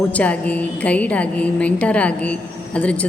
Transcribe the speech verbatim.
coach ಆಗಿ, guide ಆಗಿ, mentor ಆಗಿ, ಅದ್ರ ಜೊತೆ